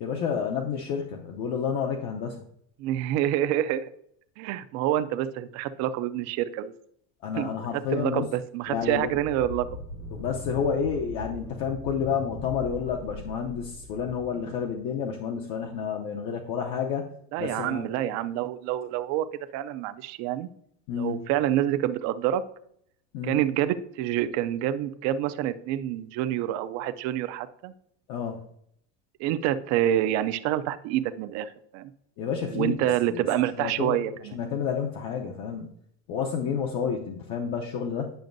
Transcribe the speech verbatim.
يا باشا انا ابن الشركه، بيقول الله ينور عليك يا هندسه. ما هو انت بس انت خدت لقب ابن الشركه بس. انا انا خدت حرفيا اللقب بص بس، ما خدتش اي حاجه يعني. تاني غير اللقب. بس هو ايه يعني، انت فاهم، كل بقى مؤتمر يقول لك باشمهندس فلان هو اللي خارب الدنيا، باشمهندس فلان احنا من غيرك ولا حاجه، لا يا بس عم، لا يا عم، لو لو لو هو كده فعلا، معلش يعني. لو امم فعلا الناس دي كانت بتقدرك، كانت جابت ج- كان جاب جاب مثلا اتنين جونيور او واحد جونيور حتى. اه انت ت... يعني اشتغل تحت ايدك من الاخر، فاهم؟ يا باشا فيه، وانت بس اللي تبقى بس مش مرتاح شويه معتمد مش كمان. معتمد عليهم في حاجه، فاهم. هو اصلا جايين وسايط، انت فاهم بقى الشغل ده.